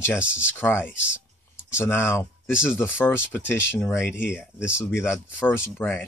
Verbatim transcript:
Jesus Christ. So now this is the first petition right here. This will be that first branch.